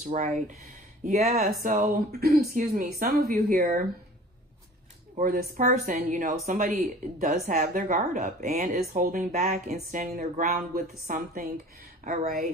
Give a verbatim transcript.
right? Yeah, so, excuse me, some of you here, or this person, you know, somebody does have their guard up and is holding back and standing their ground with something, all right?